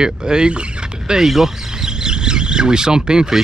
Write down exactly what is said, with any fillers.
There you go. There you go. With some pinfish.